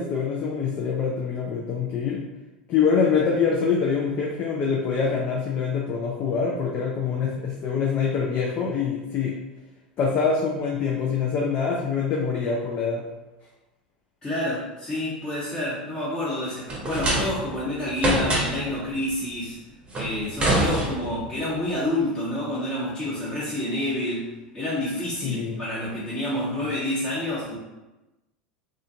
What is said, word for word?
Bueno, es una historia para terminar porque tengo que ir. Que igual en el Metal Gear Solid había un jefe donde le podía ganar simplemente por no jugar, porque era como un, este, un sniper viejo y si pasabas un buen tiempo sin hacer nada, simplemente moría por la edad. Claro, sí, puede ser, no me acuerdo de ese. Bueno, juegos como el Metal Gear, el Dino Crisis, eh, son juegos como que eran muy adultos, ¿no? Cuando éramos chicos, el Resident Evil, eran difíciles Sí. para los que teníamos nueve diez años.